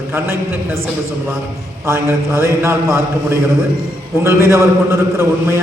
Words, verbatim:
Connectedness என்று சொல்வார் ஆங்கிலத்தில். அதை என்னால் பார்க்க முடிகிறது. உங்கள் மீது அவர் கொண்டிருக்கிற உண்மையான